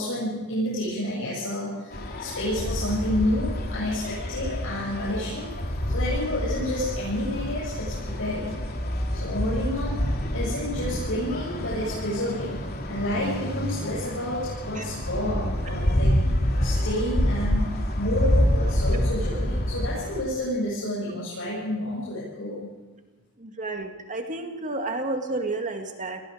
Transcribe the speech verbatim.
an invitation, I guess, a space for something new, unexpected, and nourishing. So letting go isn't just ending, I guess, it's preparing. So holding on isn't just clinging, but it's preserving. And life becomes less about what's gone, or like staying, and more about what's also journey. So that's the wisdom in discerning what's right and wrong to let go. Right. I think uh, I have also realized that